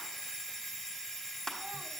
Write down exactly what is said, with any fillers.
(no speech)